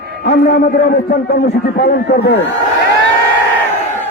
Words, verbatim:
আমরা আমাদের অবস্থান কর্মসূচি পালন করব।